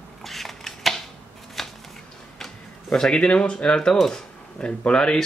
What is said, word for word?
Pues aquí tenemos el altavoz, el Polaris